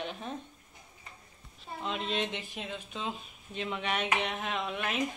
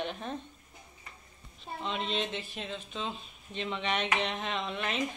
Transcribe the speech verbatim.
हैं। और ये देखिए दोस्तों, ये मंगाया गया है ऑनलाइन।